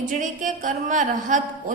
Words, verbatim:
વીજળી કે કરમાં રાહત